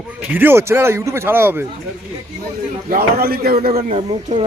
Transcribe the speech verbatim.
Video হচ্ছে না, ইউটিউবে ছাড়া হবে। গালাগালি কেউ নেবেন না, মুখ